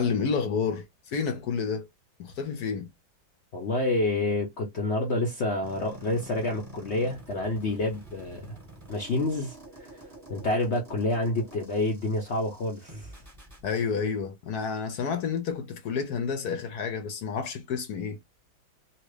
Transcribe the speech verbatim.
معلم، ايه الاخبار؟ فينك كل ده؟ مختفي فين؟ والله كنت النهارده لسه را... أنا لسه راجع من الكليه. كان عندي لاب ماشينز. انت عارف بقى الكليه عندي بتبقى ايه، الدنيا صعبه خالص. ايوه ايوه، انا أنا سمعت ان انت كنت في كلية هندسة اخر حاجة، بس ما اعرفش القسم ايه.